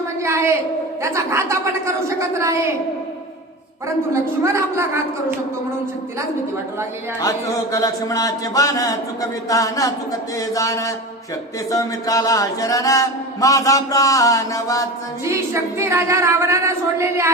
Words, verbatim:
म्हणजे आहे त्याचा घात आपण करू शकत नाही, परंतु लक्ष्मण आपला घात करू शकतो, म्हणून शक्तीलाच भीती वाटू लागलेली आहे. अचूक लक्ष्मणाचे बाण चुकविता न चुकते जाण, शक्ती सौमित्राला शरण माझा प्राण वाचवी. जी शक्ती राजा रावणाने सोडलेली आहे